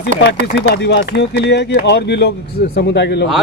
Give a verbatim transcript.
Party सिर्फ आदिवासियों के लिए है कि और भी लोग समुदाय के लोग?